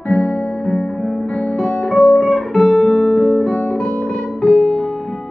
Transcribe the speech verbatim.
(no speech)